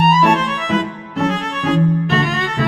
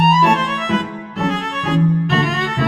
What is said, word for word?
(no speech)